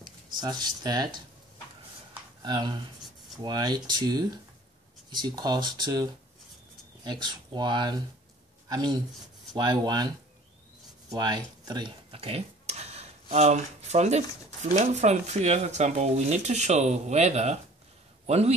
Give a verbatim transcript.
such that um, y two is equals to x one, I mean y one, y three. Okay. Um, from the remember from the previous example, we need to show whether when we